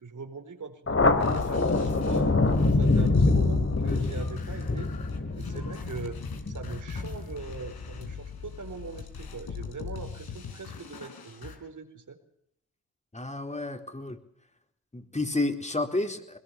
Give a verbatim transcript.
Je rebondis quand tu dis que ça fait un petit moment que je l'ai avec ça, et c'est vrai que ça me change, ça me change totalement mon esprit, quoi. J'ai vraiment l'impression presque de m'être reposé, tu sais. Ah ouais, cool. Puis c'est chanter,